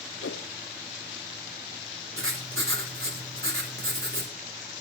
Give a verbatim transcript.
(no speech)